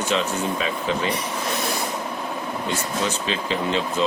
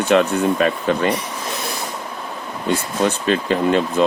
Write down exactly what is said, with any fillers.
Charges impact कर रहे हैं। इस फर्स्ट प्लेट पे हमने ऑब्जॉर्व